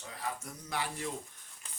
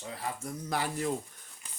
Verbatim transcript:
So I have the manual